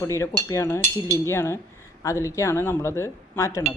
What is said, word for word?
പൊടിയുടെ കുപ്പിയാണ്, ചില്ലിൻ്റെയാണ്. അതിലേക്കാണ് നമ്മളത് മാറ്റണത്.